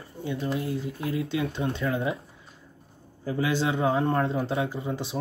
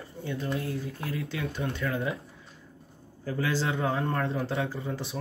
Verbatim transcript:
ಇದು ಈ ರೀತಿ ಅಂತ ಅಂತ ಹೇಳಿದ್ರೆ ರೆಗ್ಯುಲೈಸರ್ ಆನ್ ಮಾಡಿದ್ರೆ ಒಂಥರ ಅಂತ